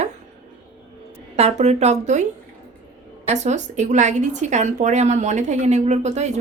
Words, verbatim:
তারপরে টক দই, সস, এগুলো আগে দিচ্ছি কারণ পরে আমার মনে থাকে না এগুলোর কথা।